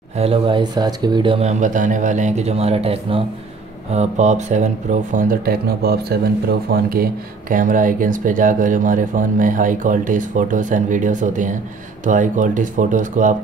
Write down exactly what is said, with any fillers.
hello guys, आज के video में हम बताने वाले हैं कि जो हमारा techno pop seven pro phone तो techno pop seven pro phone के कैमरा आइकन्स पे जाकर जो हमारे फ़ोन में high qualities photos and videos होते हैं तो हाई क्वालिटीज़ फ़ोटोज़ को आप